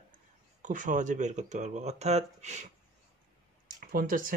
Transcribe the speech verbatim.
খুব সহজে বের করতে পারবো। অর্থাৎ পঞ্চাশ